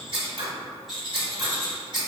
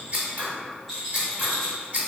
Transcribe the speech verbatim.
(no speech)